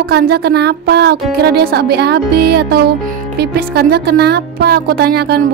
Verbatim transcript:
Kanza kenapa? Aku kira dia B A B atau pipis. Kanza kenapa? Aku tanyakan